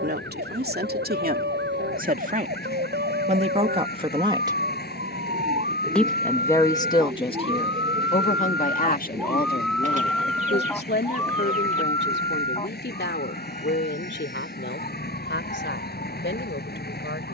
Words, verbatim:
note if I sent it to him, said Frank, when they broke up for the night. Deep and very still just here, overhung by ash and alder and willow, whose slender curving branches formed a leafy bower wherein she half knelt, half sat, bending over to regard